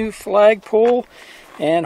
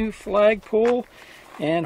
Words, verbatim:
Flagpole and